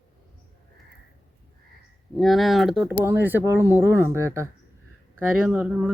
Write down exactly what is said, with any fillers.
ഞാൻ അടുത്തോട്ട് പോകുന്ന വിചാരിച്ചപ്പോൾ അവൾ മുറുകണുണ്ട് കേട്ടോ. കാര്യമെന്ന് പറഞ്ഞാൽ നമ്മൾ